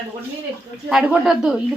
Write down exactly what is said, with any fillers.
అడుగుంటొద్దు ఇల్లు